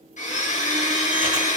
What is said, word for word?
(no speech)